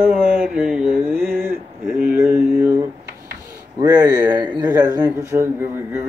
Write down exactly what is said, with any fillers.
Where are you? Look, I think we should